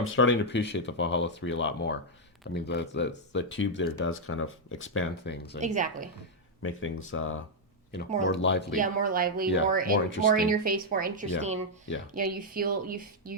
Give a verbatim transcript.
I'm starting to appreciate the Valhalla three a lot more. I mean, the the, the tube there does kind of expand things. And exactly. Make things, uh, you know, more, more lively. Yeah, more lively, yeah, more in, more, more in your face, more interesting. Yeah. yeah. You know, you feel you you